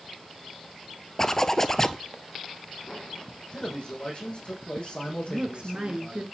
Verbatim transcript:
Ten of these elections took place simultaneously.